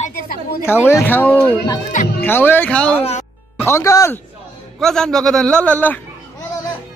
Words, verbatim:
खाऊ है खाऊ खाऊ है खाऊ अंकल को जानु भएको त ल ल ल